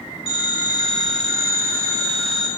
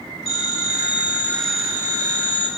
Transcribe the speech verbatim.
(no speech)